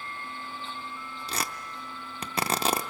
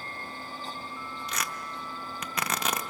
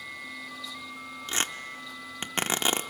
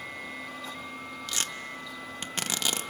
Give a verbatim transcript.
(no speech)